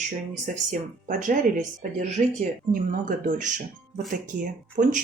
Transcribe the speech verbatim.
еще не совсем поджарились, подержите немного дольше. Вот такие пончики